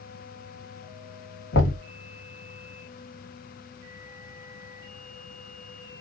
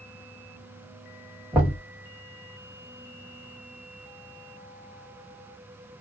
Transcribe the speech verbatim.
(no speech)